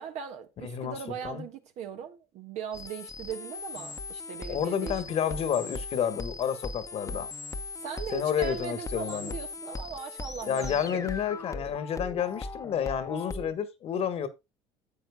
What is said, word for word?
Ben Üsküdar'a bayağıdır gitmiyorum. Biraz değişti dediler ama işte belediye orada bir tane pilavcı var Üsküdar'da, bu ara sokaklarda. Sen de Seni oraya götürmek istiyorum ben. Diyorsun ama maşallah. Ya gelmedim derken yani önceden gelmiştim de yani uzun süredir uğramıyorum.